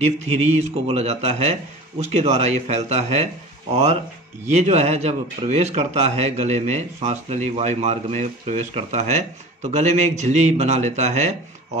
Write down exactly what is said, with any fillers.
डिप्थीरी इसको बोला जाता है, उसके द्वारा ये फैलता है। और ये जो है जब प्रवेश करता है गले में, श्वास नली वायु मार्ग में प्रवेश करता है तो गले में एक झिल्ली बना लेता है